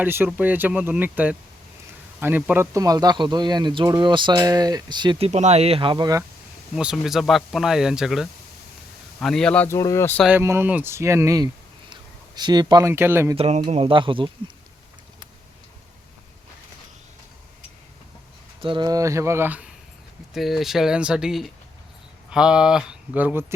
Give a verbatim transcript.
अडीचशे रुपये याच्यामधून निघत आहेत. आणि परत तुम्हाला दाखवतो याने जोड व्यवसाय शेती पण आहे. हा बघा मोसंबीचा बाग पण आहे यांच्याकडं. आणि याला जोड व्यवसाय म्हणूनच यांनी शेळी पालन केलं आहे. मित्रांनो तुम्हाला दाखवतो. तर हे बघा ते शेळ्यांसाठी हा घरगुती